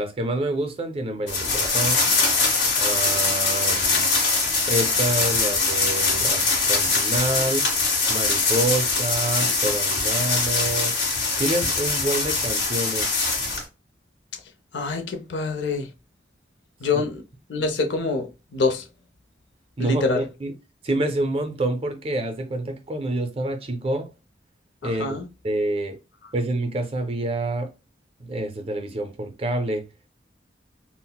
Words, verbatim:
Las que más me gustan tienen Bailando Corazón. Uh, esta, la de la final, Mariposa, Hermanos. Tienen un buen de canciones. Ay, qué padre. Yo me sé como dos, no, literal. Sí, sí me sé un montón porque haz de cuenta que cuando yo estaba chico, eh, pues en mi casa había este, televisión por cable.